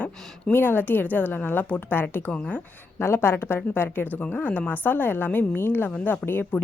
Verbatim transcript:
மீன் எல்லாத்தையும் எடுத்து அதில் நல்லா போட்டு பரட்டிக்கோங்க. நல்லா பரட்டு பரட்டுன்னு பரட்டி எடுத்துக்கோங்க. அந்த மசாலா எல்லாமே மீனில் வந்து அப்படியே பிடி